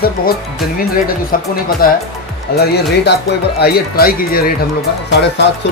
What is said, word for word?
Sir बहुत genuine rate है जो सबको नहीं पता है। अगर ये रेट आपको एक बार आइए ट्राई कीजिए, रेट हम लोग का साढ़े सात सौ